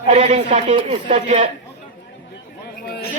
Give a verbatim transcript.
rating साठी सज्ज